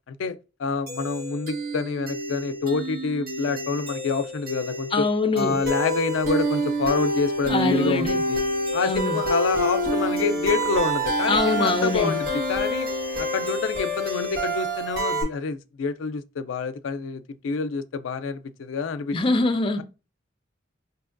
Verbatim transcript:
అంటే ఆహ్, మనం ముందుకు గాని, వెనక్కి గాని ఓటీటీ ప్లాట్‌ఫామ్‌లో మనకి ఆప్షన్ ఉండిద్ది గదా! కొంచెం అవును. ఆహ్, లాగ్ అయినా గూడా కొంచెం ఫార్వర్డ్ చేసుకోవడానికి వీలుగా ఫార్వర్డ్. ఉండిద్ది. ఆ సినిమా అవును. అలా ఆప్షన్ మనకి థియేటర్‌లో ఉండదు. కానీ సినిమా అవును. అంతా అవునండి. బావుండిద్ది. కానీ అక్కడ చూడడానికి ఇబ్బందిగా ఉండిద్ది. ఇక్కడ చూస్తేనేమో ది అరే! థియేటర్‌లో చూస్తే బాలేదు. కానీ టీ టీవీలో చూస్తే బానే అనిపించేది గదా! అనిపించిద్ది.